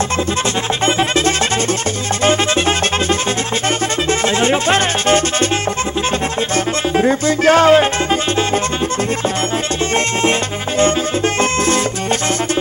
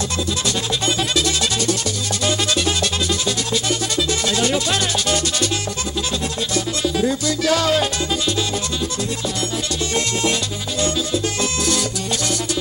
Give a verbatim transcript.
Tripping llave.